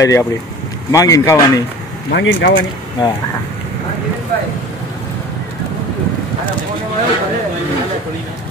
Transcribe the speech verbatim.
આપણી માંગીને ખાવાની માંગીને ખાવાની હા